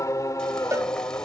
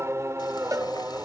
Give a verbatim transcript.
(no speech)